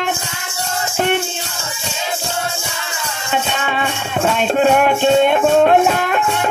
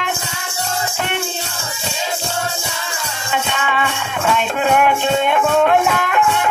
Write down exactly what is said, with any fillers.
वाहिगुरु के बोला